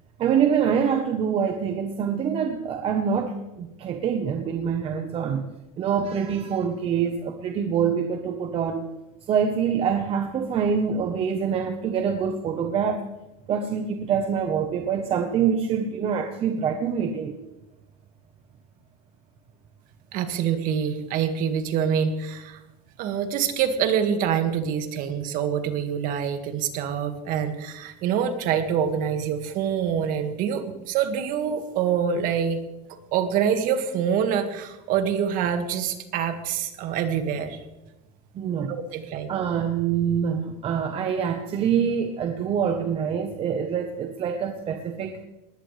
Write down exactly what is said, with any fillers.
I mean, even I have to do, I think it's something that uh, I'm not getting in my hands on. You know, a pretty phone case, a pretty wallpaper to put on. So I feel I have to find uh, ways and I have to get a good photograph to actually keep it as my wallpaper. It's something which should, you know, actually brighten my day. Absolutely, I agree with you. I mean, uh, just give a little time to these things or whatever you like and stuff, and you know, try to organize your phone. And do you so do you uh, like organize your phone, uh, or do you have just apps uh, everywhere? How No. is it like? Um, no, no. Uh, I actually uh, do organize. It- It's like it's like a specific